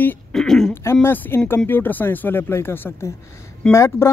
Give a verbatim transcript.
M S इन computer science वाले apply कर सकते हैं। मैथ